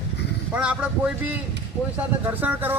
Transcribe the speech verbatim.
પણ આપણે કોઈ બી કોઈ સાથે ઘર્ષણ કરવા